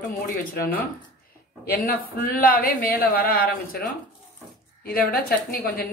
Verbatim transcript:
மூடி வச்சிரணும். எண்ணெய் ஃபுல்லாவே மேலே வர ஆரம்பிச்சிடும். இதை விட சட்னி கொஞ்சம்